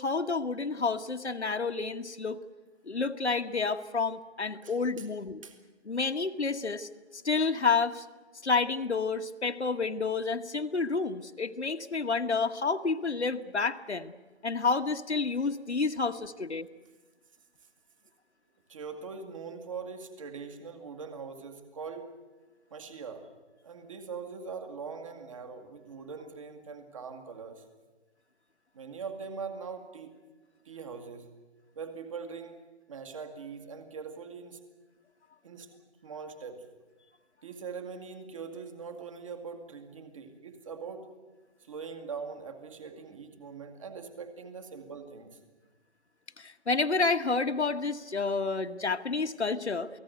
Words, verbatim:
how the wooden houses and narrow lanes look look like they are from an old movie. Many places still have sliding doors, paper windows, and simple rooms. It makes me wonder how people lived back then and how they still use these houses today. Kyoto is known for its traditional wooden houses called Mashiya, and these houses are long and narrow with wooden frames and calm colors. Many of them are now tea, tea houses where people drink masha teas and carefully in, s- in s- small steps. Tea ceremony in Kyoto is not only about drinking tea, it's about slowing down, appreciating each moment, and respecting the simple things. Whenever I heard about this uh, Japanese culture,